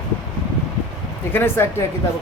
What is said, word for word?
এখানে চারটা কিতাব